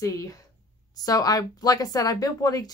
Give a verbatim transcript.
see. So I, like I said, I've been wanting